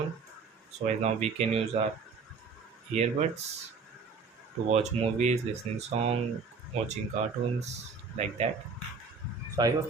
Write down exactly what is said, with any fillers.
So as now we can use our earbuds to watch movies, listening song, watching cartoons like that. So I hope